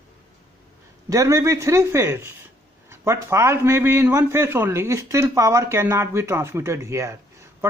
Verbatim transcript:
There may be three phases, but fault may be in one phase only. Still power cannot be transmitted here. But